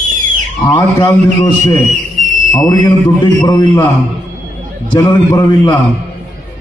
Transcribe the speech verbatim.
ಆ ಕಾಲದಿಂದಲೂ ಅಷ್ಟೇ ಅವ್ರಿಗೇನು ದುಡ್ಡಿಗೆ ಬರೋದಿಲ್ಲ, ಜನರಿಗೆ ಬರೋದಿಲ್ಲ.